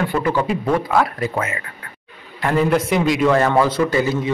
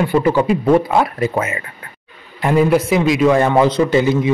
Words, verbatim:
and photocopy both are required. And in the same video I am also telling you